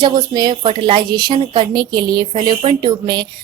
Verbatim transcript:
जब उसमें फर्टिलाइजेशन करने के लिए फैलोपियन ट्यूब में